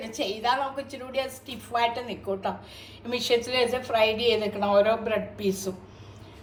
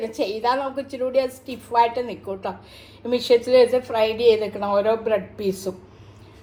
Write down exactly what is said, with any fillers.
ചെയ്താൽ നമുക്ക് ഇച്ചിരി കൂടി അത് സ്റ്റിഫായിട്ട് നിൽക്കും കേട്ടോ. മിഷ്യത്തിൽ വെച്ച് ഫ്രൈഡ് ചെയ്തെടുക്കണം ഓരോ ബ്രെഡ് പീസും.